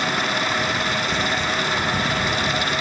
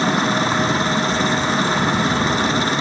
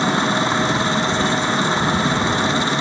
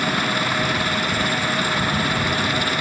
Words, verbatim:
(no speech)